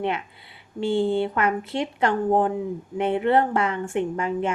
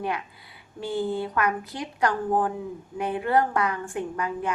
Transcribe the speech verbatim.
เนี่ยมีความคิดกังวลในเรื่องบางสิ่งบางอย่าง